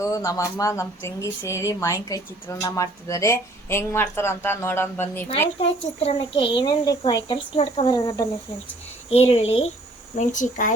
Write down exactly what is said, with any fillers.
ನಮ್ಮಮ್ಮ ನಮ್ಮ ತಂಗಿ ಸೇರಿ ಮಾವಿನಕಾಯಿ ಚಿತ್ರಾನ್ನ ಮಾಡ್ತಿದ್ದಾರೆ. ಹೆಂಗ್ ಮಾಡ್ತಾರ ಅಂತ ನೋಡೋಣ ಬನ್ನಿ. ಮಾವಿನಕಾಯಿ ಚಿತ್ರಾನ್ನಕ್ಕೆ ಏನೇನ್ ಬೇಕು ಐಟಮ್ಸ್ ನೋಡ್ಕೊ ಬರೋಣ ಬನ್ನಿ ಫ್ರೆಂಡ್ಸ್. ಈರುಳ್ಳಿ, ಮೆಣಸಿನಕಾಯಿ,